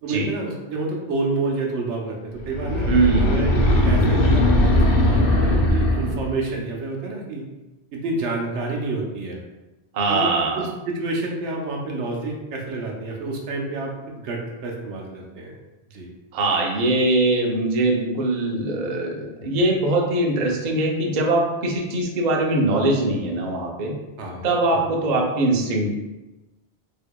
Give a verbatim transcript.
तो जी। मिलते हैं ना, जब हम तो तोल-मोल या तोल-भाव करते हैं, तो कई बार ना हमें हुँ। एक ऐसे मतलब जैसे होता है ना कि इन्फॉर्मेशन या फिर होता है ना कि इतनी जानकारी नहीं होती है। तो उस हाँ। सिचुएशन पे आप वहाँ पे लॉजिक कैसे लगाते हैं या फिर उस टाइम पे आप फिर गट्स का इस्तेमाल करते हैं? जी। हाँ, ये मुझे बिल्कुल अ, ये बहुत ही इंटरेस्टिंग है कि जब आप किसी चीज़ के बारे में नॉलेज नहीं है ना वहाँ पे, हाँ। तब आपको तो आपकी इंस्टिंक्ट